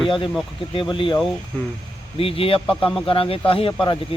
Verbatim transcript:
ਦੇ ਮੁੱਖ ਕਿੱਤੇ ਵੱਲ ਆਓ ਵੀ ਜੇ ਆਪਾਂ ਕੰਮ ਕਰਾਂਗੇ ਤਾਂ ਹੀ ਆਪਾਂ ਰੱਜ ਕੇ